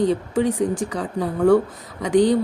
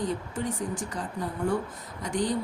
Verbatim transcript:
எப்படி செஞ்சு காட்டினாங்களோ அதே